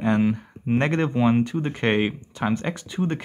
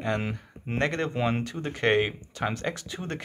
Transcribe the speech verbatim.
and negative one to the k times x to the